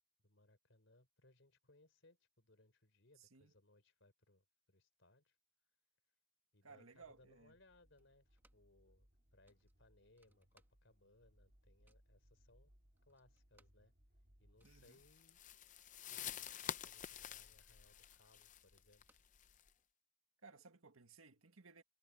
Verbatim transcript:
do Maracanã pra gente conhecer, tipo, durante o dia, depois Sim, à noite vai pro, pro estádio. E cara, daí tava legal. dando uma É, olhada, né? Tipo, Praia de Ipanema, Copacabana, tem a- essas são clássicas, né? E não sei se, se você vai em Arraial do Cabo, por exemplo. cara, sabe o que eu pensei? Tem que ver